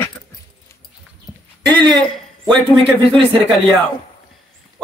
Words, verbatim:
ili waitumike vizuri serikali yao.